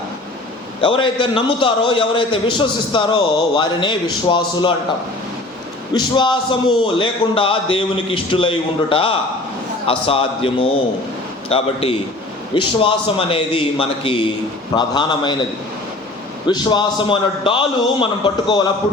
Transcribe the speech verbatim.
ఎవరైతే నమ్ముతారో, ఎవరైతే విశ్వసిస్తారో వారినే విశ్వాసులు అంటాం. విశ్వాసము లేకుండా దేవునికి ఇష్టులై ఉండుట అసాధ్యము. కాబట్టి విశ్వాసం అనేది మనకి ప్రధానమైనది. విశ్వాసం అనే డాలు మనం పట్టుకోవాలి. అప్పుడు